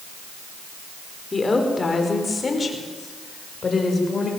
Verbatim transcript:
The oak dies in centuries, but it is born